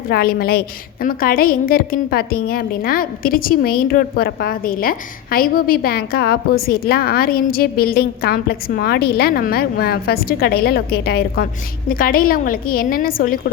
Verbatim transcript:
விராலிமலை. நம்ம கடை எங்கே இருக்குதுன்னு பார்த்தீங்க அப்படின்னா திருச்சி மெயின் ரோட் போகிற பாதையில் ஐஓபி பேங்க்கு ஆப்போசிட்டில் ஆர்எம்ஜே பில்டிங் காம்ப்ளெக்ஸ் மாடியில் நம்ம ஃபஸ்ட்டு கடையில் லொக்கேட் ஆகிருக்கோம். இந்த கடையில் உங்களுக்கு என்னென்ன சொல்லிக் கொடு